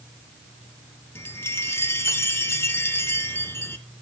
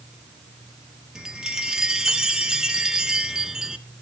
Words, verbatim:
(no speech)